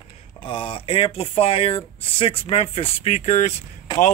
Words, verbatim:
uh, amplifier, six Memphis speakers, all